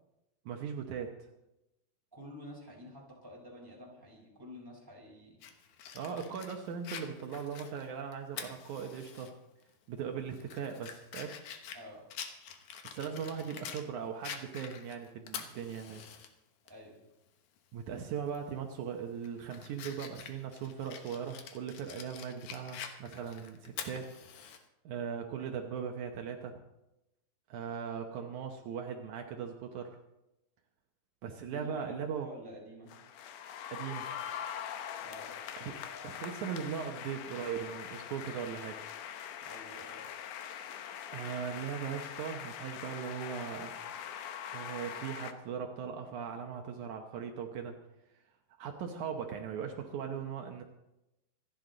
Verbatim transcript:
مفيش بوتات. كله ناس حقيقيين، حتى القائد ده بني ادم حقيقي، كل الناس حقيقيين. اه القائد اصلا انت اللي بتطلع له مثلا، يا جدعان انا عايز ابقى انا القائد قشطه، بتبقى بالاتفاق بس فاهم. اه بس لازم الواحد يبقى خبره او حد فاهم يعني في الدنيا دي. ايوه متقسمه بقى تيمات صغيره، الخمسين دول بقى مقسمين نفسهم فرق صغيره، كل فرقه ليها المايك بتاعها، مثلا ستات. آه كل دبابه فيها ثلاثه، آه قناص وواحد معاه كده سبوتر. بس دي اللعبه لعبه جديده اللعبه ولا قديمه؟ قديمه، اه. بس لسه نازل لها ابديت قريب من اسبوع كده ولا حاجه. ايوه ايوه. آه اللعبه يا اسطى مش عايز بقى اللي هو آه في حد ضرب طلقه فعلامها هتظهر على الخريطه وكده، حتى اصحابك يعني ما يبقاش مكتوب عليهم إن هو ان